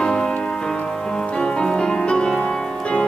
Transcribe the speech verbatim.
(no speech)